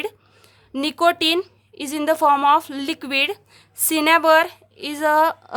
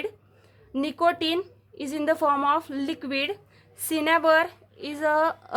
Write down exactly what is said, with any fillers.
nicotine is in the form of liquid, cinnabar is a